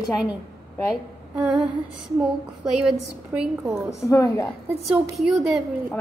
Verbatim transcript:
Shiny, right? Uh, smoke flavored sprinkles. Oh my god. That's so cute. They're really